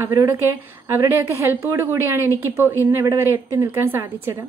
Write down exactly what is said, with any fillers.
അവരോടൊക്കെ അവരുടെയൊക്കെ ഹെൽപ്പോട് കൂടിയാണ് എനിക്കിപ്പോൾ ഇന്ന് ഇവിടെ വരെ എത്തി നിൽക്കാൻ സാധിച്ചത്.